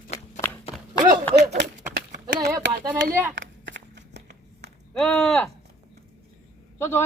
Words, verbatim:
અલે એ પાતા નહીં લે એ તો